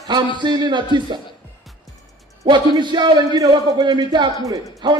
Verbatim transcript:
hamsini na tisa. Watumishi hao wengine wako kwenye mitaa kule.